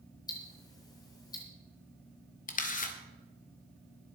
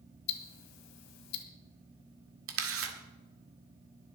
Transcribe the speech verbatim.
(no speech)